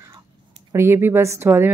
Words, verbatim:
और ये भी बस थोड़ा देर